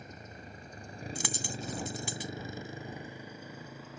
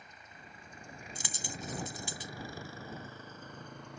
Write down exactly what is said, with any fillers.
(no speech)